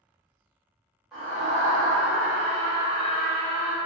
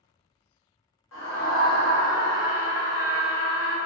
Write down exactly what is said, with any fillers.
(no speech)